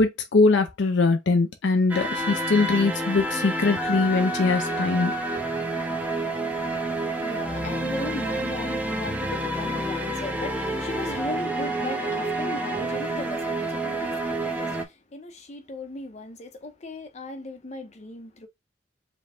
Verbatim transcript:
quit school after uh, tenth, and she still reads books secretly when she has time. And you know, my grandma grandmother said that she was really good, but after marriage, you know, the responsibilities increased. You know, she told me once, it's okay, I lived my dream through.